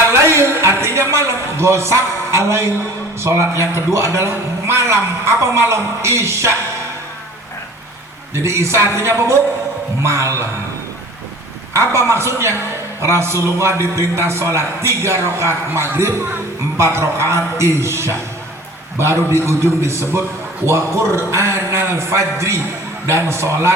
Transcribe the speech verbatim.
Al-lail artinya malam, gosab al-lail. Sholat yang kedua adalah malam. Apa malam? Isya. Jadi isya artinya apa, Bu? Malam. Apa maksudnya? Rasulullah diperintah sholat tiga rakaat maghrib, empat rakaat isya. Baru di ujung disebut wa qur'anal fajri, dan sholat